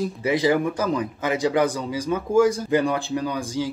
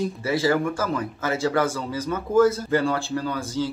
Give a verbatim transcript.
dez já é o meu tamanho. Área de abrasão, mesma coisa. Venote menorzinho